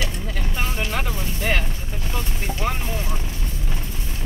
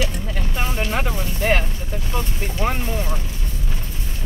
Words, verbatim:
And found another one dead, but there's supposed to be one more.